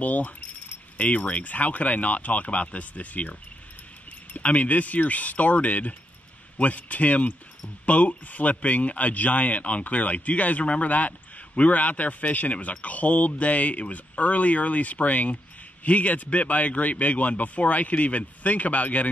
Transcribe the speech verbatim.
A-rigs. How could I not talk about this this year? I mean, this year started with Tim boat flipping a giant on Clear Lake. Do you guys remember that? We were out there fishing. It was a cold day. It was early, early spring. He gets bit by a great big one before I could even think about getting